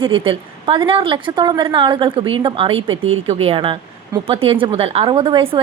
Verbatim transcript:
സാഹചര്യത്തിൽ പതിനാറ് ലക്ഷത്തോളം വരുന്ന ആളുകൾക്ക് വീണ്ടും അറിയിപ്പ് എത്തിയിരിക്കുകയാണ്. മുപ്പത്തിയഞ്ച് മുതൽ അറുപത് വയസ്സ്